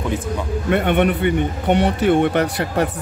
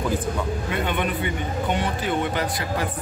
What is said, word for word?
politiquement. Mais avant de finir, commenter chaque partie